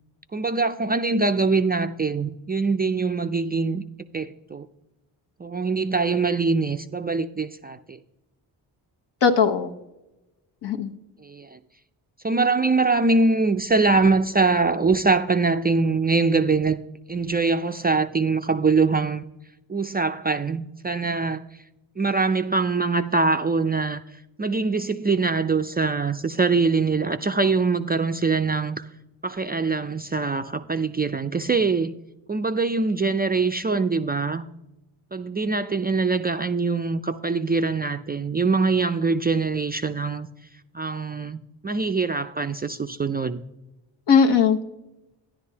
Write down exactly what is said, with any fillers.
Kumbaga kung ano yung gagawin natin, yun din yung magiging epekto. So kung hindi tayo malinis, babalik din sa atin. Totoo. Ayan. So maraming maraming salamat sa usapan natin ngayong gabi. Nag-enjoy ako sa ating makabuluhang usapan. Sana marami pang mga tao na maging disiplinado sa, sa sarili nila at saka yung magkaroon sila ng pakialam sa kapaligiran. Kasi kumbaga yung generation, di ba? Pag di natin inalagaan yung kapaligiran natin, yung mga younger generation ang ang mahihirapan sa susunod. Mm-mm.